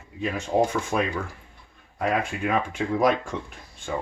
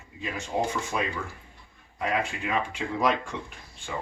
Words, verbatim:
Again, it's all for flavor. I actually do not particularly like cooked, so